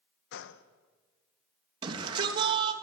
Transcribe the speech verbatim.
(no speech)